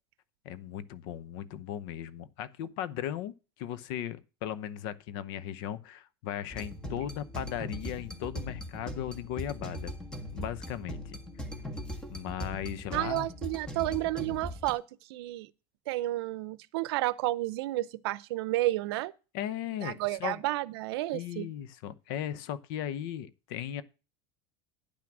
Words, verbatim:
É muito bom, muito bom mesmo. Aqui o padrão que você, pelo menos aqui na minha região, vai achar em toda padaria, em todo mercado é o de goiabada, basicamente. Mas Ah, eu lá, acho que já tô lembrando de uma foto que tem um, tipo um caracolzinho se parte no meio, né? Da é, só goiabada, é esse? isso. É, só que aí tem